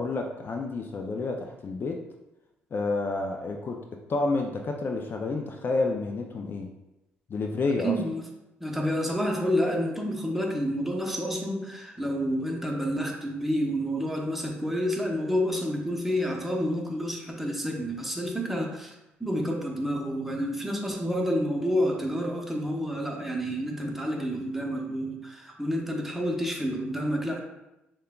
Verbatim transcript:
اقول لك عندي صيدليه تحت البيت. آه كنت الطقم الدكاتره اللي شغالين تخيل مهنتهم ايه؟ دليفريه اصلا. اكيد. لا طب يا صباح الفل، لا الموضوع خد بالك، الموضوع نفسه اصلا لو انت بلغت بيه والموضوع ده مثلا كويس، لا الموضوع اصلا بيكون فيه عقاب وممكن بيوصل حتى للسجن. بس الفكره انه بيكبر دماغه. يعني في ناس اصلا واخده الموضوع تجاره اكتر ما هو، لا يعني ان انت بتعالج اللي قدامك و... وان انت بتحاول تشفي اللي قدامك. لا